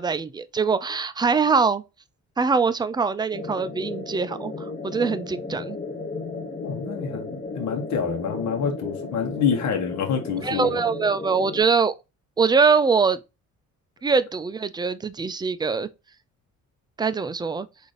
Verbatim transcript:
在一年，结果还好还好我重考的那年考得比应届好，我真的很紧张。那你很你蛮屌的，蛮蛮会读书，蛮厉害的，蛮会读书。没有没有没有没有，我觉得我觉得我越读越觉得自己是一个该怎么说，